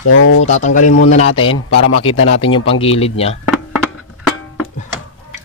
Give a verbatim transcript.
So tatanggalin muna natin para makita natin yung panggilid nya.